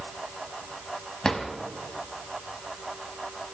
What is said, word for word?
(no speech)